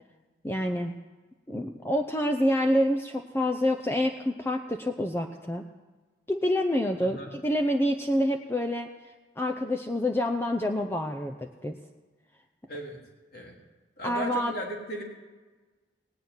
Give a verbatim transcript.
Yani, ımm, o tarz yerlerimiz çok fazla yoktu. En yakın park da çok uzaktı. Hı Gidilemiyordu. hı. Gidilemediği için de hep böyle arkadaşımıza camdan cama bağırırdık biz. Evet, evet. A daha çok Erva yani tele